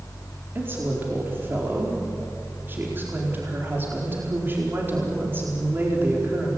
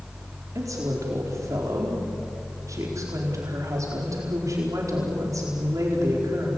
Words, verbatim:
"Insolent old fellow!" she exclaimed to her husband, to whom she went at once and related the occurrence.